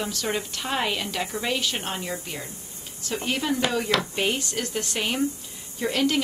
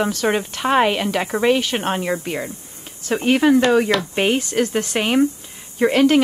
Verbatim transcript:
some sort of tie and decoration on your beard. So even though your base is the same, you're ending